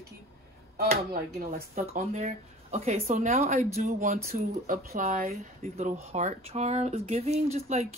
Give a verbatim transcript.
keep um like, you know, like stuck on there. Okay, so now I do want to apply these little heart charms. It's giving just like